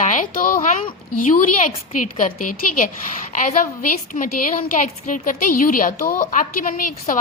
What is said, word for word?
है तो हम यूरिया एक्सक्रीट करते हैं, ठीक है। एज अ वेस्ट मटेरियल हम क्या एक्सक्रीट करते हैं, यूरिया। तो आपके मन में एक सवाल